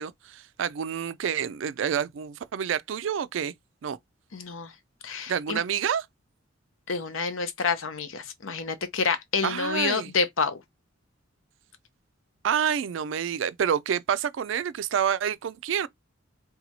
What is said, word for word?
¿Algún que algún familiar tuyo o qué? No. No, ¿De alguna im- amiga? de una de nuestras amigas. Imagínate que era el novio Ay, de Pau. ay, no me diga. ¿Pero qué pasa con él? ¿Que estaba ahí con quién?